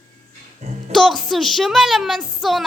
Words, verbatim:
Doch so schon mal am